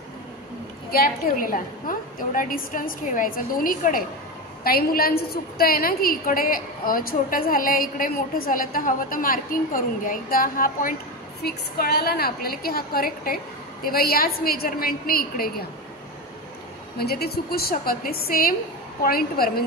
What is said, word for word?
Gap ठेवलेला हं तेवढा डिस्टन्स ठेवायचा दोन्हीकडे. काही मुलांचं चुकतंय ना की इकडे छोटं झालंय इकडे मोठं झालं, तर हवं तर मार्किंग करून घ्या. एकदा हा पॉईंट फिक्स कळाला ना आपल्याला की हा करेक्ट आहे, तेव्हा याच मेजरमेंटने इकडे घ्या, म्हणजे ते चुकूच शकत नाही. सेम पॉईंटवर म्हणजे